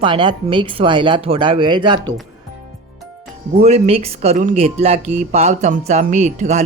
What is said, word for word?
पाण्यात मिक्स व्हायला थोडा वेळ जातो. गूळ मिक्स करून घेतला की पाव चमचा मीठ घालून